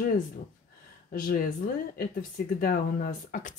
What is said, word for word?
жезлов. Жезлы — это всегда у нас активность.